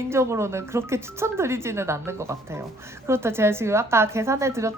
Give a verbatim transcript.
개인적으로는 그렇게 추천드리지는 않는 것 같아요. 그렇다 제가 지금 아까 계산해 드렸던